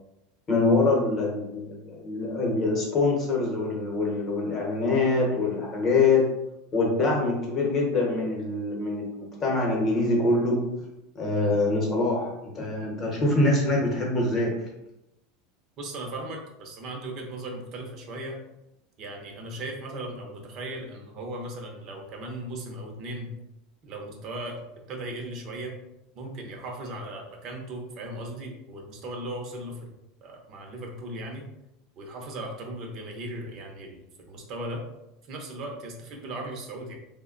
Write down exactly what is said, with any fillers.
من ورا ال ال الsponsors وال وال والإعلانات والحاجات والدعم الكبير جدًا من ال من المجتمع الإنجليزي كله آآ لصلاح، أنت أنت شوف الناس هناك بتحبه إزاي. بُص أنا فاهمك، بس أنا عندي وجهة نظر مختلفة شوية، يعني أنا شايف مثلًا أو متخيّل إن هو مثلًا لو كمان موسم أو اتنين لو مستواه ابتدى يقل شوية، ممكن يحافظ على مكانته فاهم قصدي؟ والمستوى اللي هو وصل له في ال مع ليفربول يعني، ويحافظ على احترامه للجماهير يعني في المستوى ده، وفي نفس الوقت يستفيد بالعرض السعودي.